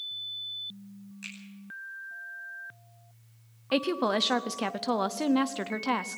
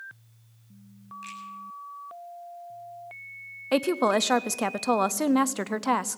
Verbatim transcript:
A pupil as sharp as Capitola soon mastered her task.